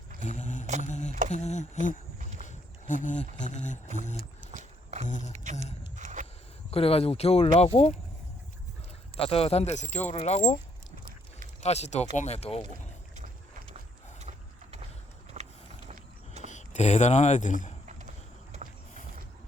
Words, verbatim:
그래가지고 겨울 나고 따뜻한 데서 겨울을 나고 다시 또 봄에 또 오고. 대단한 아이들이다.